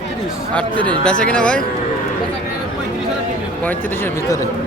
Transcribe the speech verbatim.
আটত্রিশ। বেচা কিনা ভাই পঁয়ত্রিশের ভিতরে।